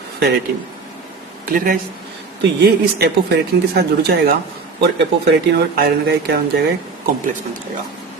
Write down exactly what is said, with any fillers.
Ferritin. Clear guys? तो ये इस एपोफेरेटिन के साथ जुड़ जाएगा और एपोफेरेटिन और आयरन का क्या बन जाएगा, कॉम्प्लेक्स बन जाएगा।